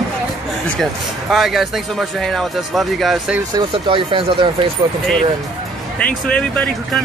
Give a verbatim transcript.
Just kidding. All right, guys. Thanks so much for hanging out with us. Love you guys. Say, say what's up to all your fans out there on Facebook and Twitter. Hey, and thanks to everybody who comes.